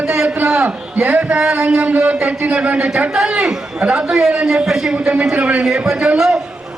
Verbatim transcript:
వ్యవసాయ రంగంలో తెచ్చినటువంటి చట్టాన్ని రద్దు చేయాలని చెప్పేసి ఉద్యమించినటువంటి నేపథ్యంలో